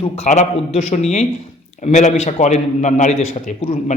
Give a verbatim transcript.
খারাপ উদ্দেশ্য নিয়েই মেলামেশা করেন নারীদের সাথে, পুরুষ মানে